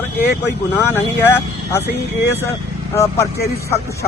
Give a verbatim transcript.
ਇਹ ਕੋਈ ਗੁਨਾਹ ਨਹੀਂ ਹੈ। ਅਸੀਂ ਇਸ ਪਰਚੇ ਦੀ ਸਖਤ